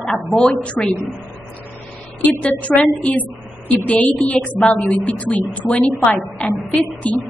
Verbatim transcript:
avoid trading. If the trend is, if the A D X value is between twenty-five and fifty,